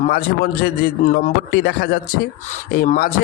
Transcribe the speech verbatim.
মাঝে মধ্যে যে নম্বরটি দেখা যাচ্ছে এই মাঝে